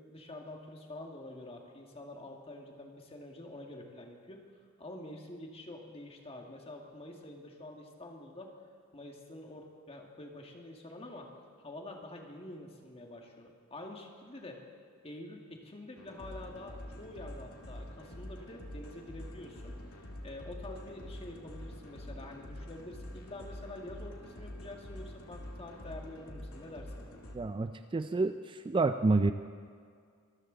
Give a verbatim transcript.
Dışarıdan turist falan da ona göre abi. İnsanlar altı ay önceden, bir sene önceden ona göre plan yapıyor. Ama mevsim geçişi değişti abi. Mesela Mayıs ayında şu anda İstanbul'da Mayıs'ın or başındayız falan ama havalar daha yeni yeni ısınmaya başlıyor. Aynı şekilde de Eylül, Ekim'de bile hala daha çoğu yerde, hatta Kasım'da bile denize girebiliyorsun. E, o tarz bir şey yapabilirsin mesela, hani düşünebilirsin. İlla mesela yaz ortasını yapacaksın yoksa farklı tarih ayarlayabilir misin? Ne dersin? Ya açıkçası şu da aklıma geliyor.